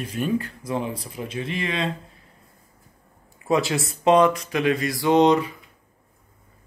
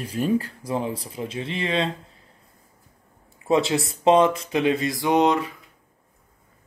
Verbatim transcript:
living, zona de sufragerie, cu acest pat, televizor,